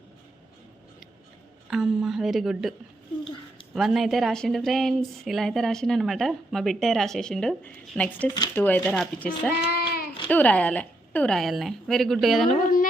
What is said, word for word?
అమ్మ very good. One అయితే రాసిండు ఫ్రెండ్స్, ఇలా అయితే రాసిండు అనమాట. మా బిడ్డే రాసేసిండు. నెక్స్ట్ టూ అయితే రాపిచ్చేస్తా. టూ రాయాలి టూ రాయాలనే. వెరీ గుడ్ కదా నువ్వు.